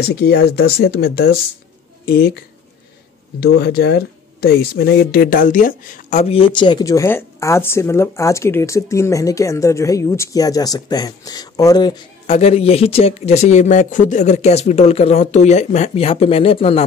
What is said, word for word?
जैसे कि आज दस है तो मैं दस एक दो हज़ार तेईस मैंने ये डेट डाल दिया। अब ये चेक जो है आज से मतलब आज की डेट से तीन महीने के अंदर जो है यूज किया जा सकता है। और अगर यही चेक जैसे ये मैं खुद अगर कैश विड्रॉल कर रहा हूँ तो ये यहाँ पे मैंने अपना नाम